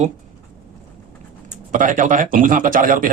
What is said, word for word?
पता है क्या होता है? तो मूलधन आपका चार हजार रुपये